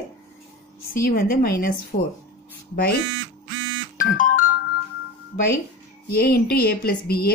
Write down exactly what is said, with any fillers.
C வந்து minus four by by A into A plus B. A